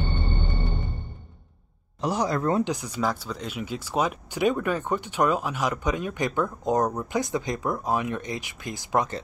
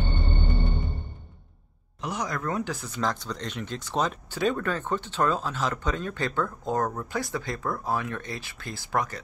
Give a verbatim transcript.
Aloha everyone, this is Max with Asian Geek Squad. Today we're doing a quick tutorial on how to put in your paper or replace the paper on your H P sprocket.